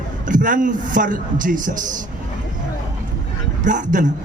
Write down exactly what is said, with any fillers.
Run for Jesus. ప్రార్థన.